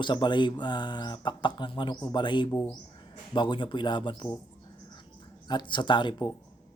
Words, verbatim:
sa balahibo, uh, pakpak ng manok o balahibo bago nyo po ilaban po, at sa tari po.